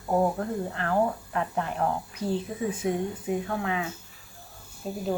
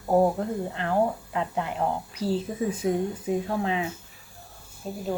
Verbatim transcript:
O ก็คือเอาตัดจ่ายออก P ก็คือซื้อซื้อเข้ามาก็จะโดน